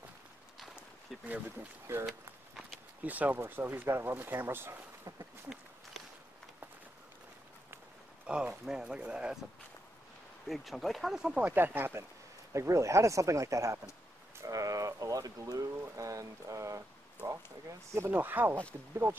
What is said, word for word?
Keeping everything secure. He's sober, so he's got to run the cameras. Oh man, look at that. That's a big chunk. Like, how does something like that happen? Like, really, how does something like that happen? Uh, a lot of glue and uh, rock, I guess. Yeah, but no, how? Like, the big old